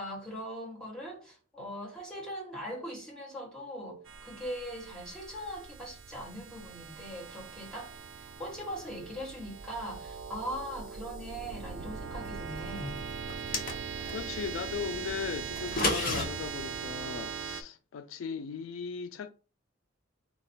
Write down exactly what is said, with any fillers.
그런 거를 어 사실은 알고 있으면서도 그게 잘 실천하기가 쉽지 않은 부분인데 그렇게 딱 꼬집어서 얘기를 해 주니까 '아 그러네.' 라 이런 생각이 드네. 그렇지. 나도 근데 지금 대화를 나누다 보니까 마치 이 작